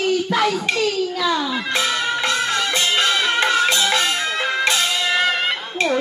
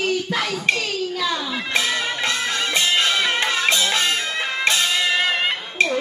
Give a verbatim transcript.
在心啊。